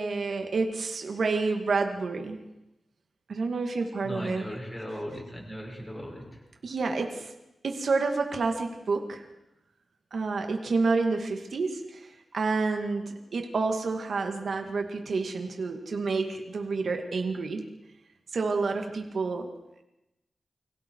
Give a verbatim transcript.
It's Ray Bradbury. I don't know if you've heard No, of I it. never heard about it. I never heard about it. Yeah, it's it's sort of a classic book. Uh, it came out in the fifties, and it also has that reputation to to make the reader angry. So a lot of people